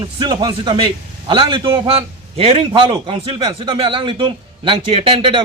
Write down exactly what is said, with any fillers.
Council upon Sitame, Alang Litum upon hearing follow, Council Pan Sitame Alang Litum, Nangchi attended